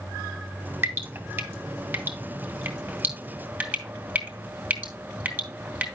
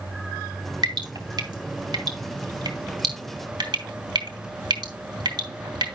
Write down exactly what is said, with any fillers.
(no speech)